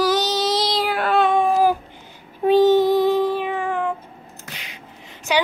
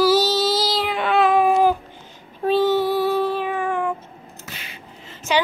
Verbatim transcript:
Meow. Meow.